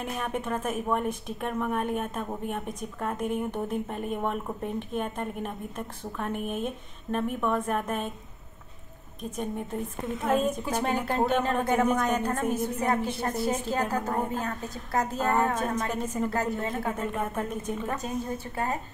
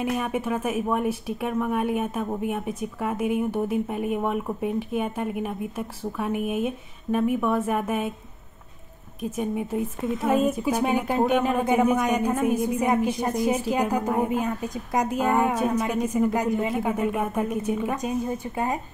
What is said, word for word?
मैंने यहाँ पे थोड़ा सा वॉल स्टिकर मंगा लिया था, वो भी यहाँ पे चिपका दे रही हूँ। दो दिन पहले ये वॉल को पेंट किया था, लेकिन अभी तक सूखा नहीं है। ये नमी बहुत ज़्यादा है किचन में, तो इसको भी थोड़ा ये कुछ मैंने कंटेनर वगैरह मंगाया था ना, मीशो से आपके साथ शेयर किया था, तो वो भी यहाँ पे चिपका दिया है। और हमारे किचन का जो है ना बदल गया था, किचन का चेंज हो चुका है।